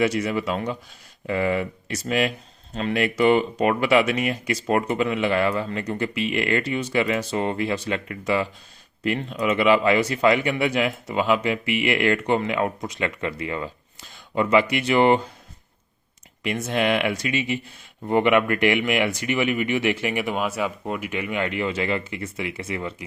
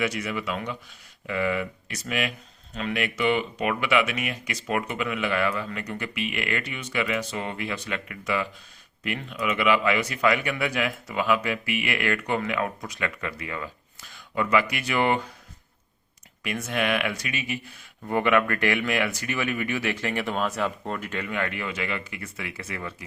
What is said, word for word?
चीज़ें बताऊँगा। इसमें हमने एक तो पोर्ट बता देनी है, किस पोर्ट के ऊपर मैंने लगाया हुआ है हमने, क्योंकि पी ए एट यूज़ कर रहे हैं, so we have selected the pin. और अगर आप आई ओ सी फाइल के अंदर जाएं तो वहाँ पे पी ए एट को हमने आउटपुट सेलेक्ट कर दिया हुआ है। और बाकी जो पिन्स हैं एल सी डी की, वो अगर आप डिटेल में एल सी डी वाली वीडियो देख लेंगे तो वहाँ से आपको डिटेल में आइडिया हो जाएगा कि किस तरीके से वर्किंग